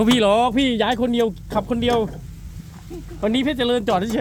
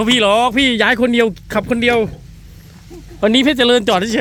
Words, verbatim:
พี่หรอกพี่ย้ายคนเดียวขับคนเดียววันนี้เพชรเจริญจอดเฉย